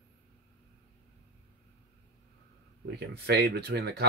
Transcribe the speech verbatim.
We can fade between the colors.